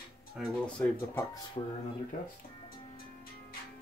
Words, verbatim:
I will save the pucks for another test.